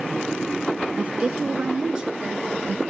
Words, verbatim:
If you run into them,